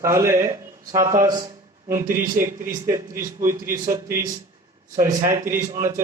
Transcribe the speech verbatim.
তাহলে সাতাশ, উনত্রিশ, একত্রিশ, তেত্রিশ, পঁয়ত্রিশ, ছত্রিশ, সরি সাঁত্রিশ, উনচল্লিশ,